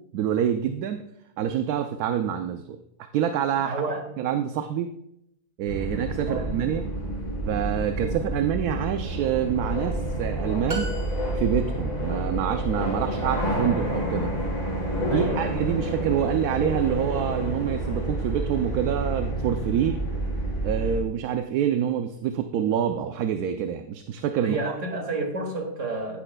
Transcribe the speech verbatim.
بالقليل جدا علشان تعرف تتعامل مع الناس دول. احكي لك على كان عندي صاحبي هناك سافر المانيا، فكان سافر المانيا عاش مع ناس المان في بيتهم، ما عاش ما, ما راحش قعد في فندق او كده. دي حاجه دي مش فاكر هو قال لي عليها، اللي هو ان هم يستضيفوك في بيتهم وكده فور فري آه ومش عارف ايه، لان هم بيستضيفوا الطلاب او حاجه زي كده يعني، مش مش فاكر. هي بتبقى زي فرصه